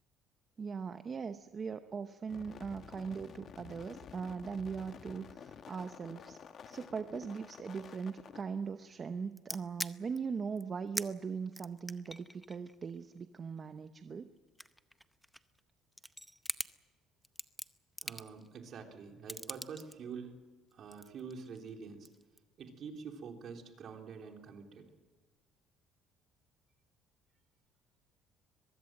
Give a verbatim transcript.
Yeah, yes, we are often uh, kinder to others uh, than we are to ourselves. So, purpose gives a different kind of strength. Uh, when you know why you are doing something, the difficult days become manageable. Um, exactly. Like purpose fuel uh, fuels resilience. It keeps you focused, grounded, and committed.